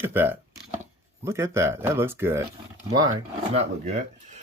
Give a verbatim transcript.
Look at that. Look at that. That looks good. I'm lying. It does not look good.